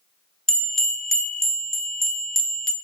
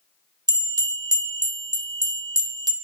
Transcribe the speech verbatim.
(no speech)